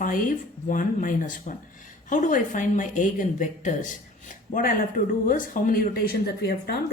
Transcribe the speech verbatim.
five, one, minus one. How do I find my eigenvectors? What I'll have to do is, how many rotations that we have done?